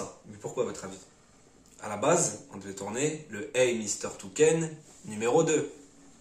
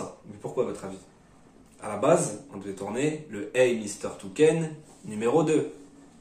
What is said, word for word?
Mais pourquoi, à votre avis? À la base, on devait tourner le Hey mister Touken numéro deux.